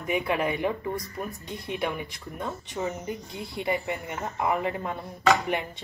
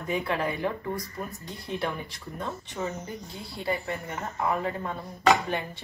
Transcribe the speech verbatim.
అదే కడాయిలో two spoons గీ heat అవనిచ్చుకుందాం. చూడండి, గీ హీట్ అయిపోయింది కదా. ఆల్రెడీ మనం బ్లెండ్